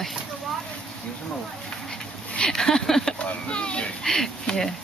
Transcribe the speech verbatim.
有什么？Yeah.